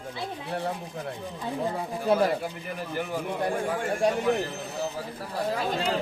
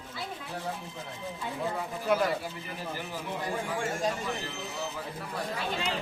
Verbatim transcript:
Lampung